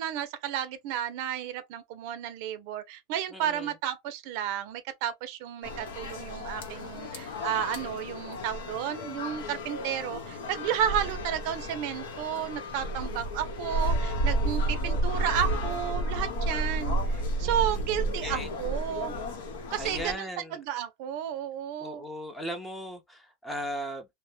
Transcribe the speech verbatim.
na nasa kalagitnaan nahahirap ng kumuha ng labor. Ngayon para Mm. matapos lang, may katapos yung may katulong yung aking, ah, ano yung tawag dun, yung karpintero, naghahalo talaga akong semento, nagtatambak ako, nagpipintura ako, lahat 'yan. So, guilty Okey. ako. Kasi gano'n Ayan. talaga ako, oo. Oo, alam mo, ah